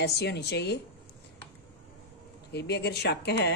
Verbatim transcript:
ऐसी होनी चाहिए। फिर भी अगर शक है